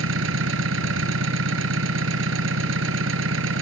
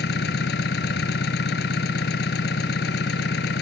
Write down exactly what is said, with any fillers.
(no speech)